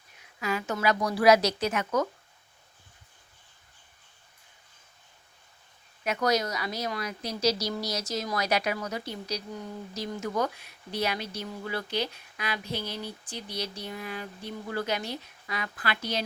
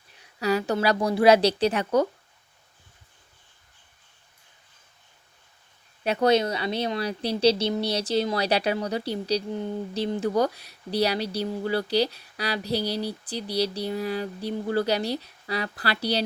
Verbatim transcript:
তোমরা বন্ধুরা দেখতে থাকো। দেখো আমি তিনটে ডিম নিয়েছি, ওই ময়দাটার মতো তিনটে ডিম দেবো, দিয়ে আমি ডিমগুলোকে ভেঙে নিচ্ছি, দিয়ে ডিম ডিমগুলোকে আমি ফাটিয়ে